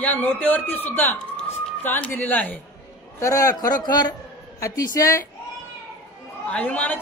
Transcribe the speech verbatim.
या नोटेवरती सुद्धा स्थान दिलेलं आहे. तर खरोखर अतिशय अभिमानाची